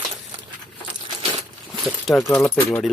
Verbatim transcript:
സെറ്റാക്കാനുള്ള പരിപാടി.